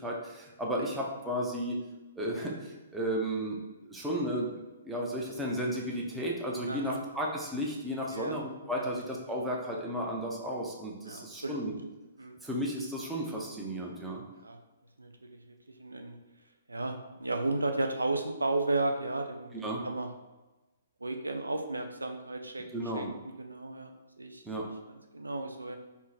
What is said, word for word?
Aber ich habe quasi, äh, ähm, schon 'ne, ja, wie soll ich das nennen, Sensibilität. Also, je nach Mhm. Tageslicht, je nach Sonne Ja. und so weiter sieht das Bauwerk halt immer anders aus. Und das Ja, ist richtig. schon Mhm. für mich ist das schon faszinierend, ja. Ja, ist natürlich wirklich 'n 'n, ja, Jahrhundert Jahrtausend-Bauwerk, ja, dem kann Ja. man ruhig, ähm, Aufmerksamkeit schen Genau. schenken, genau, ja. Sehe ich sehe ich Ja. ganz genauso, ja.